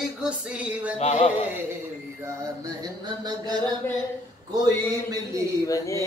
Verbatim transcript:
गुसी वञे वीरान हिन नगर में कोई मिली वञे।